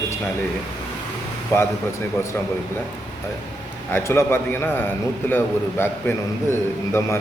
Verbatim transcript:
பிரச்சனாலே பாதி பிரச்சனை குறைச்சிடாம போயிருக்குல்ல. ஆக்சுவலாக பார்த்தீங்கன்னா நூற்றில் ஒரு பேக் பெயின் வந்து இந்த மாதிரி